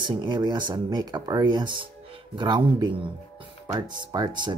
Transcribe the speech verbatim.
areas and makeup areas, grounding, parts, part seven.